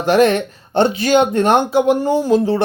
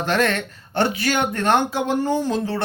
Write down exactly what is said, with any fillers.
ಆದರೆ ಅರ್ಜಿಯ ದಿನಾಂಕವನ್ನು ಮುಂದೂಡ